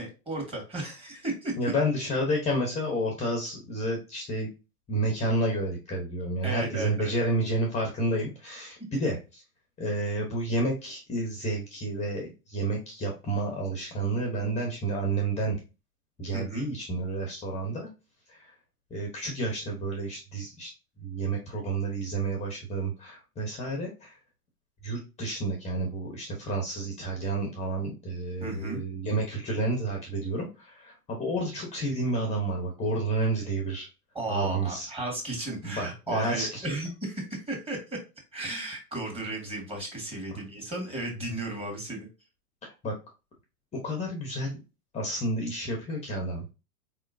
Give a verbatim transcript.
Orta. Ya ben dışarıdayken mesela orta hız işte mekanına göre dikkat ediyorum. Yani evet, herkesin evet. beceremeyeceğinin farkındayım. Bir de e, bu yemek zevki ve yemek yapma alışkanlığı benden, şimdi annemden geldiği Hı-hı. için öyle restoranda e, küçük yaşta böyle işte, diz, işte yemek programları izlemeye başladım vesaire. Yurt dışındaki yani bu işte Fransız, İtalyan falan e, yemek kültürlerini de takip ediyorum. Abi orada çok sevdiğim bir adam var bak. Gordon Ramsay diye bir Aa, abimiz. Hell's Kitchen. Bak, Hell's Kitchen. Gordon Ramsay başka seviyede bir insan. Evet, dinliyorum abi seni. Bak o kadar güzel aslında iş yapıyor ki adam.